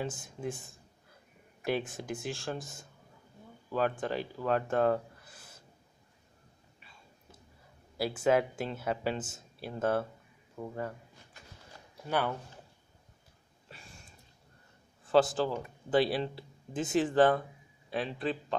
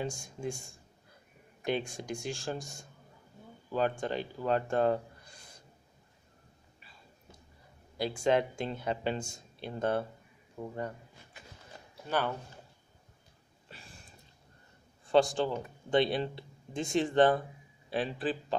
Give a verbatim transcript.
Hence this takes decisions what the right what the exact thing happens in the program. Now first of all the ent this is the entry path.